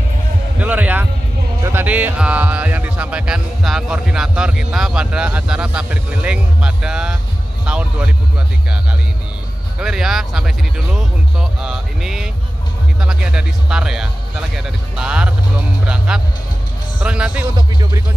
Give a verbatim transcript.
Ini lor ya, itu tadi uh, yang disampaikan salah koordinator kita pada acara tabir keliling pada tahun dua ribu dua puluh tiga kali ini. Clear ya, sampai sini dulu untuk uh, ini kita lagi ada di Star ya, kita lagi ada di Star sebelum berangkat. Terus nanti untuk video berikutnya